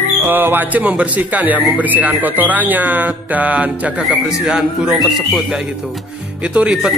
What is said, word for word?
uh, wajib membersihkan ya, membersihkan kotorannya dan jaga kebersihan burung tersebut kayak gitu. Itu ribet